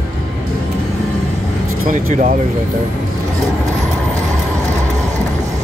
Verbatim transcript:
It's twenty-two dollars right there.